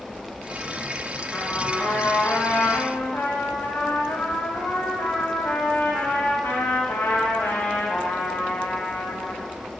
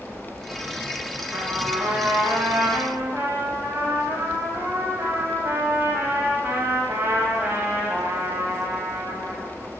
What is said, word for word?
(no speech)